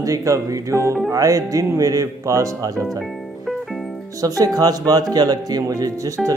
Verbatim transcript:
का वीडियो आए दिन मेरे पास आ जाता है। सबसे खास बात क्या लगती है मुझे, जिस तरह